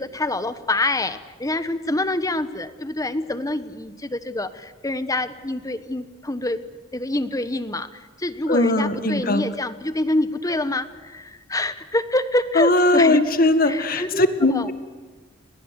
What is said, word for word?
太姥姥罚哎，人家说怎么能这样子，对不对？你怎么能以以这个这个跟人家应对应碰对那个应对应嘛？这如果人家不嗯，对，你也这样，不就变成你不对了吗？啊，对，真的，所以你会哦。